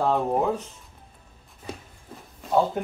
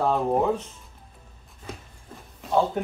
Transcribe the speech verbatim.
Star Wars. Ultimate